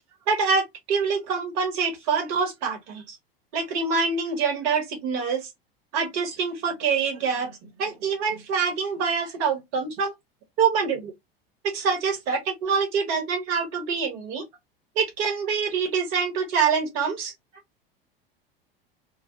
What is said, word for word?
that actively compensate for those patterns, like reminding gender signals, adjusting for career gaps, and even flagging biased outcomes from human review, which suggests that technology doesn't have to be enemy. It can be redesigned to challenge norms.